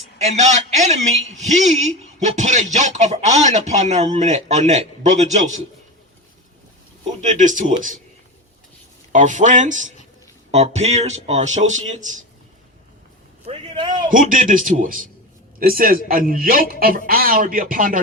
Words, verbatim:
and our enemy, he will put a yoke of iron upon our neck, our neck. Brother Joseph, who did this to us? Our friends, our peers, our associates. Bring it out. Who did this to us? It says, a yoke of iron will be upon our